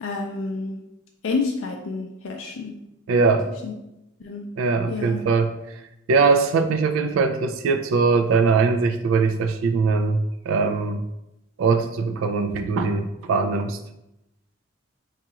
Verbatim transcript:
ähm, Ähnlichkeiten herrschen Ja, zwischen ähm, ja, auf jeden ja. Fall. Ja, es hat mich auf jeden Fall interessiert, so deine Einsicht über die verschiedenen ähm, Orte zu bekommen und wie du die wahrnimmst.